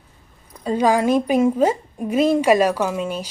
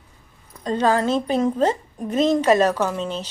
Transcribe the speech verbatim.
Rani pink with green color combination.